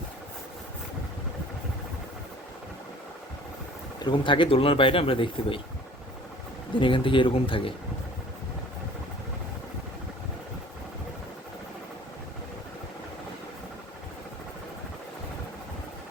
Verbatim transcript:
এরকম থাকে দোলনার বাইরে আমরা দেখতে পাই, দেন এখান থেকে এরকম থাকে।